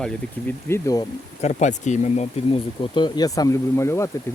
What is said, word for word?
Такі відео карпатські іменно під музику, то я сам люблю малювати.